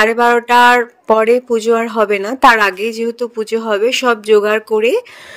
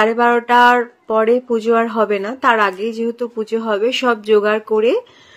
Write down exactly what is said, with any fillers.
সাড়ে বারোটার পরে পুজো আর হবে না, তার আগে যেহেতু পুজো হবে সব জোগাড় করে